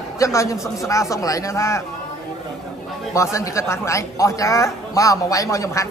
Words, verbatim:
chẳng bao nhiêu sông sông xong lại nữa ha bỏ sân chỉ cần thằng này ở cha mà mà quay mà nhầm hạt